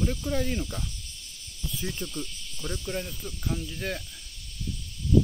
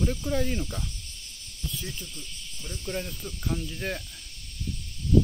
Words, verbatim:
これくらいでいいのか。垂直これくらいの感じで